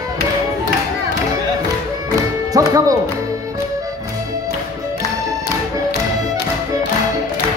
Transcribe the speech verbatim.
첫 가보